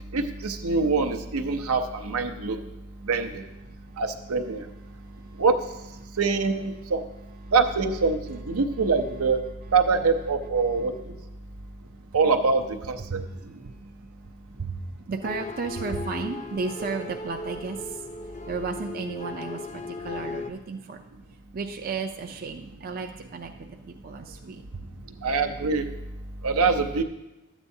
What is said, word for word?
If this new one is even half a mind blo- bending as pregnant, what's saying so that's saying something. Did you feel like the starter head up or was it all about the concept? The characters were fine, they served the plot, I guess. There wasn't anyone I was particularly rooting for, which is a shame. I like to connect with the people on screen. I agree, but that's a big